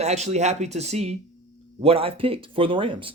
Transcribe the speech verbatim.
actually happy to see what I've picked for the Rams.